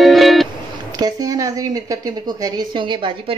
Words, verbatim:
कैसे हैं नाज़रीन, उम्मीद करती हूँ बिल्कुल खैरियत से होंगे। बाजी पर